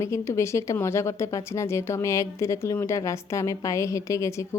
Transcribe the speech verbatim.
আমি কিন্তু বেশি একটা মজা করতে পারছি না, যেহেতু আমি এক দেড় কিলোমিটার রাস্তা আমি পায়ে হেঁটে গেছি। খুব